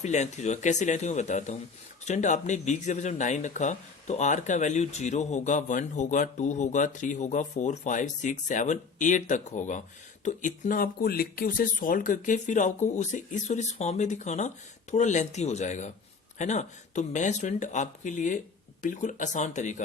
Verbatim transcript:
Length जो है, कैसी लेंथ मैं बताता हूँ। स्टूडेंट आपने बी की जगह जब नाइन रखा तो आर का वैल्यू जीरो होगा, वन होगा, टू होगा, थ्री होगा, four, five, six, seven, eight तक होगा। तो इतना आपको लिख के उसे सॉल्व करके फिर आपको उसे इस और इस फॉर्म में दिखाना थोड़ा लेंथी हो जाएगा, है ना। तो मैं स्टूडेंट आपके लिए बिल्कुल आसान तरीका